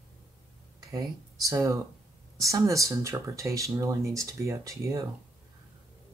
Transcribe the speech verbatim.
Okay, so some of this interpretation really needs to be up to you.